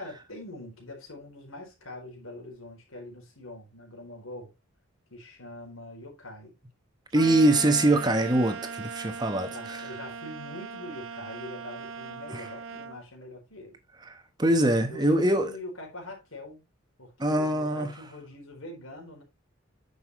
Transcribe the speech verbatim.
Cara, tem um que deve ser um dos mais caros de Belo Horizonte, que é ali no Sion, na Gromogol, que chama Yokai. Isso, esse yokai era o outro que ele tinha falado. Nossa, eu já fui muito no Yokai, ele é dado como o melhor, e o Nacho é melhor que ele. Pois é, Eu fui eu, muito no eu, Yokai com a Raquel, porque lá ah, tinha um rodízio vegano, né?